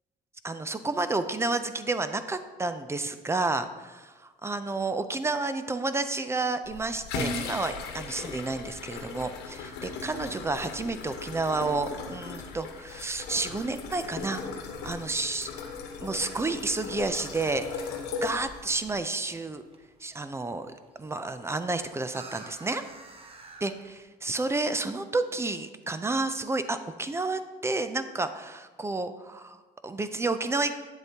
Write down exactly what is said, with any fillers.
あの、そこまで沖縄好きではなかったんですが、あの、沖縄に友達がいまして、今はあの住んでいないんですけれども、で、彼女が初めて沖縄を、うーんと、よん、ごねんまえかな、あの、しもうすごい急ぎ足で、ガーッと島一周、あの、まあ、あの案内してくださったんですね。で、それ、その時かな、すごい、あ、沖縄ってなんか、こう、別に沖縄